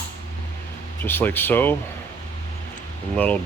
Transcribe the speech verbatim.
just like so, and that'll